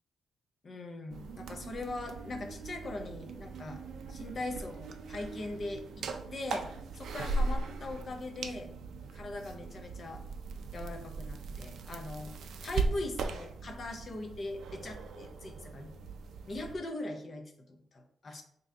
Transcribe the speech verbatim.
うん、なんかそれはなんかちっちゃい頃になんか新体操を体験で行ってそこからハマったおかげで体がめちゃめちゃ柔らかくなってあのタイプ椅子を片足置いてべちゃってついてたからにひゃくどぐらい開いてたと思った足